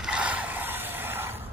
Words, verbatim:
(no speech)